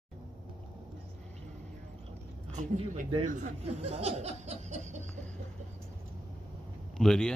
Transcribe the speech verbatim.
I don't give a damn if you give them all. Lydia?